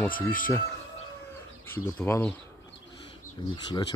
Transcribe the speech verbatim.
Oczywiście przygotowaną, jakby przyleciał.